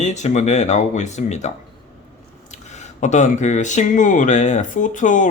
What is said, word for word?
이 질문에 나오고 있습니다. 어떤 그 식물의 포토